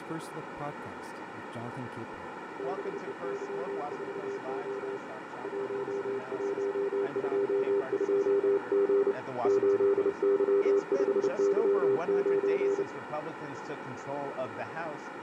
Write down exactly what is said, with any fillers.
First Look podcast with Jonathan Capehart. Welcome to First Look, Washington Post Live's one-stop shop for news and analysis. I'm Jonathan Capehart, associate editor at the Washington Post. It's been just over one hundred days since Republicans took control of the House,